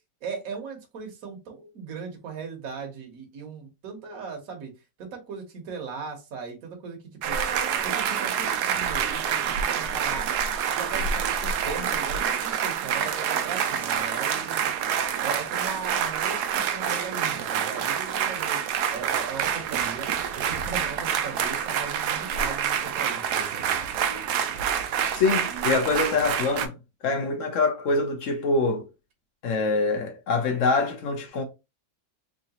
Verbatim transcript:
É, é uma desconexão tão grande com a realidade e, e um tanta, sabe, tanta coisa que se entrelaça e tanta coisa que, tipo, você fica assistindo e, e se comparar e até ficar nesse tema, né? Eu não sei, cara, é, é assim, mano, é um, é, tem uma, uma outra maneira linda, cara, é muito lindo, é, é, é uma companhia, eu fico com a na cabeça, mas não me falo muito pra isso hoje, cara. Sim, e a coisa da Terra plana cai muito naquela coisa do tipo, é, a verdade que não te